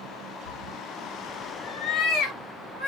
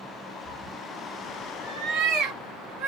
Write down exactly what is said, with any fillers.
(no speech)